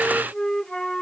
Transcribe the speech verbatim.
(no speech)